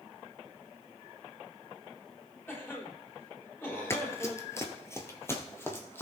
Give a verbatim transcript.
(no speech)